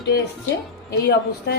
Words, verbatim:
ফুটে এসছে। এই অবস্থায়